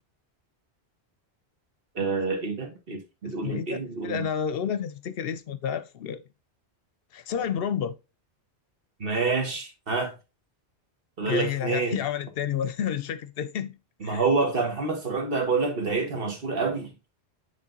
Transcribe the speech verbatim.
آه ايه ده؟ إيه؟ بتقول ايه؟ ايه اللي بتقول ايه؟ انا اقول لك هتفتكر اسمه، انت عارفه يعني. سبع البرومبا. ماشي ها. فاضل لك هي هي اتنين. عملت تاني ولا مش فاكر تاني. ما هو بتاع محمد فراج ده بقول لك بدايتها مشهورة قوي.